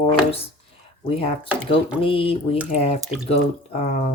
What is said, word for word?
course, we have goat meat. We have the goat um,